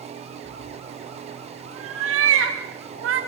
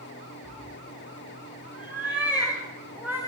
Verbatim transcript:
(no speech)